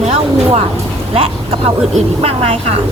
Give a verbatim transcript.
เนื้อวัวและกะเพราอื่นๆอีกมากมายค่ะ